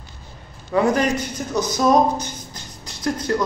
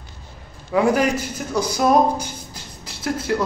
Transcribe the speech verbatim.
Máme tady třicet osob, třicet tři osob.